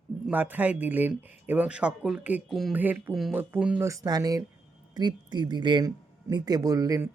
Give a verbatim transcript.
মাথায় দিলেন এবং সকলকে কুম্ভের পূর্ণ স্নানের তৃপ্তি দিলেন, নিতে বললেন।